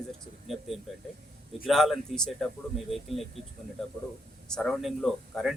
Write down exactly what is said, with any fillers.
విజ్ఞప్తి ఏంటంటే విగ్రహాలను తీసేటప్పుడు మీ వెహికల్ని ఎక్కించుకునేటప్పుడు సరౌండింగ్లో కరెంట్